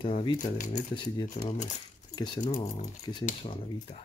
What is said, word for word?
La vita deve mettersi dietro a me, perché sennò che senso ha la vita?